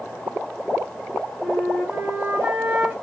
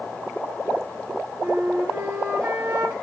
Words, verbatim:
(no speech)